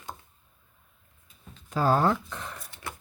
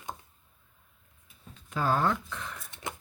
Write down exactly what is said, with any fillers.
Так.